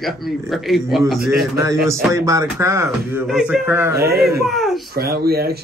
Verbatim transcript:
Got me brainwashed. You was, yeah, no, you was swayed by the crowd. Yeah, what's the crowd? Hey, crowd reaction.